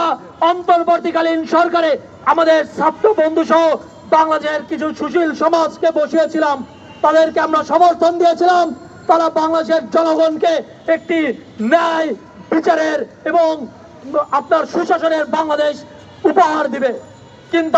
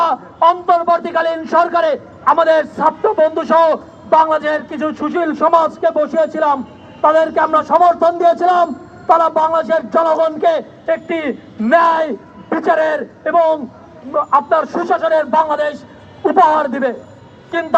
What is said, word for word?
অন্তর্বর্তীকালীন সরকারে আমাদের ছাত্র বন্ধু সহ বাংলাদেশের কিছু সুশীল সমাজকে বসিয়েছিলাম, তাদেরকে আমরা সমর্থন দিয়েছিলাম। তারা বাংলাদেশের জনগণকে একটি ন্যায় বিচারের এবং আপনার সুশাসনের বাংলাদেশ উপহার দিবে, কিন্তু